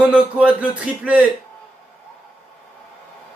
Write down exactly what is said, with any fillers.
Mono Quad le triplé.